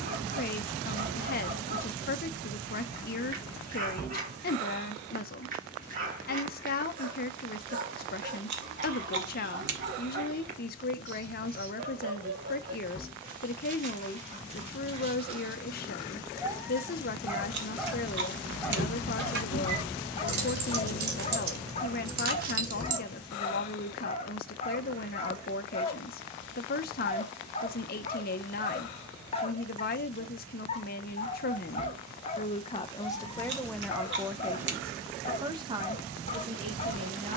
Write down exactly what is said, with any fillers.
Praise from the head, which is perfect with its right ear, period, and brown muzzle, and the scowl and characteristic expression of a good chow. Usually, these great greyhounds are represented with prick ears, but occasionally the true rose ear is shown. This is recognized in Australia and other parts of the world for sportsman meaning or pellet. He ran five times altogether for the Waterloo Cup and was declared the winner on four occasions. The first time was in eighteen eighty-nine, when he divided with his kennel companion Trohin the Waterloo Cup and was declared the winner on four occasions. The first time was in eighteen eighty-nine.